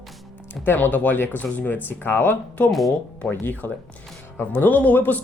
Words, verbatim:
Тема доволі, як ви зрозуміли, цікава, тому поїхали. В минулому випуску